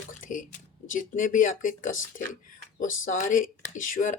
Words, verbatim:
दुख थे, जितने भी आपके कष्ट थे, वो सारे ईश्वर